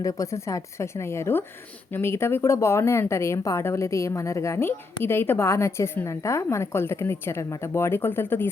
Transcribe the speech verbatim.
Hundred percent satisfaction అయ్యారు. మిగతావి కూడా బాగున్నాయి అంటారు, ఏం పాడవలేదు ఏమన్నారు, కానీ ఇదైతే బాగా నచ్చేసిందంట. మనకు కొలత కింద ఇచ్చారనమాట. బాడీ కొలతలతో